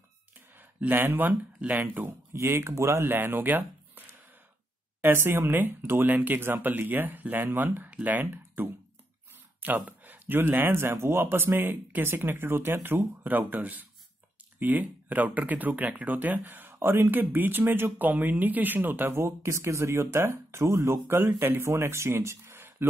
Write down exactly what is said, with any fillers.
LAN one LAN to, ये एक पूरा लैन हो गया। ऐसे ही हमने दो लैन के एग्जांपल लिया है, लैन वन लैन टू। अब जो लैन्स हैं वो आपस में कैसे कनेक्टेड होते हैं? Through routers. ये राउटर के थ्रू कनेक्टेड होते हैं और इनके बीच में जो कम्युनिकेशन होता है वो किसके जरिए होता है? Through local telephone exchange.